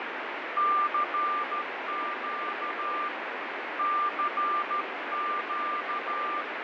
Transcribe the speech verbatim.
(no speech)